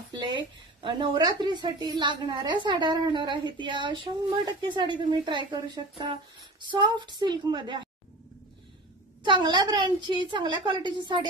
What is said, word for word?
आपले नवरात्रीसाठी लागणाऱ्या साड्या राहणार आहेत. या शंभर टक्के साडी तुम्ही ट्राय करू शकता. सॉफ्ट सिल्क मध्ये आहे, चांगल्या ब्रँडची चांगल्या क्वालिटीची साडी